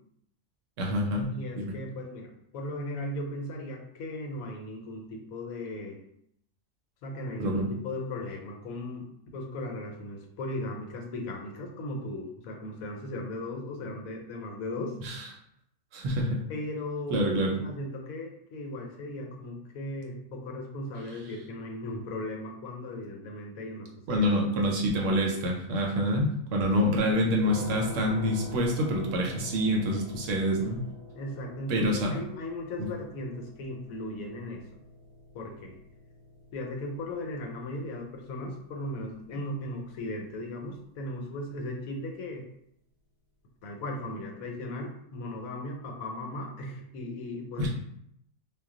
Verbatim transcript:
Ajá, ajá, Y es dime. que, pues mira, por lo general yo pensaría que no hay ningún tipo de, o sea, que no hay ningún Pro- tipo de problema con, pues, con las relaciones poligámicas, bigámicas, como tú, o sea, como sean, si sean de dos o sean de, de más de dos. Pero, Claro, o claro. sea, siento que, que igual sería como que poco responsable decir que no hay ningún problema cuando evidentemente hay una Cuando sociedad. no, cuando sí te molesta. Ajá. Cuando no, realmente no estás tan dispuesto, pero tu pareja sí, entonces tú cedes, ¿no? Exacto, Pero, o entonces sea, hay, hay muchas vertientes que influyen en eso. ¿Por qué? Fíjate que por lo general la mayoría de personas, por lo menos en, en Occidente, digamos, tenemos pues ese chip de que tal cual, familia tradicional, monogamia, papá, mamá, y, y pues